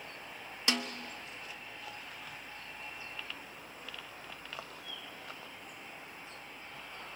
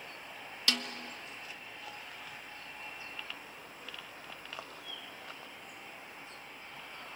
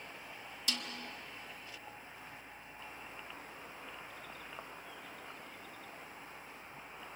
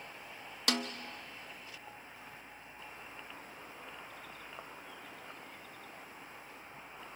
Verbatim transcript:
(no speech)